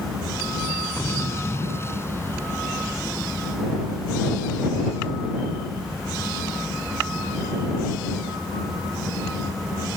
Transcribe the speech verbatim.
(no speech)